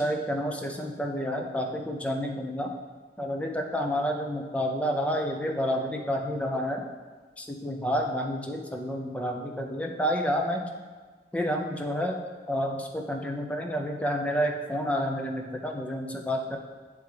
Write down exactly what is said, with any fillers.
एक कन्वर्सेशन कर दिया है, काफ़ी कुछ जानने को मिला। और अभी तक का हमारा जो मुकाबला रहा ये भी बराबरी का ही रहा है, किसी की हार ना ही जीत, सब लोग बराबरी कर दिए, टाई रहा मैच। फिर हम जो है उसको कंटिन्यू करेंगे। अभी क्या है, मेरा एक फ़ोन आ रहा है मेरे मित्र का, मुझे उनसे बात कर